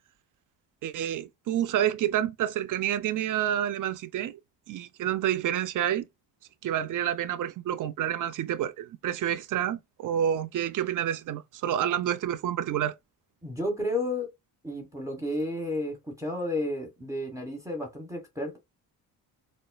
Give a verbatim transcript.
Eh, ¿tú sabes qué tanta cercanía tiene a Emancité y qué tanta diferencia hay? Si es que valdría la pena, por ejemplo, comprar Emancité por el precio extra o qué, qué opinas de ese tema. Solo hablando de este perfume en particular. Yo creo, y por lo que he escuchado de, de narices bastante expertos,